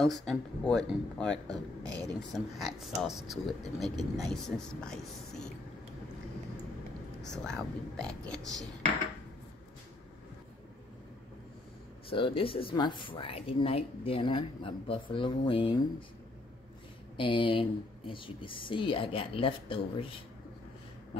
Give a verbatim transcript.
Most important part of adding some hot sauce to it to make it nice and spicy. So I'll be back at you. So this is my Friday night dinner, my buffalo wings. And as you can see, I got leftovers. My